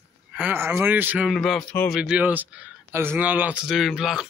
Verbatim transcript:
I've only filmed about four videos, as there's not a lot to do in Black